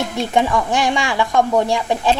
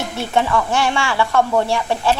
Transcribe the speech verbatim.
ดีกันออกง่ายมากแล้วคอมโบเนี้ยเป็นแอต